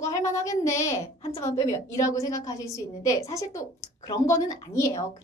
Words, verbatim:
그거 할만하겠네. 한자만 빼면 이라고 생각하실 수 있는데 사실 또 그런 거는 아니에요.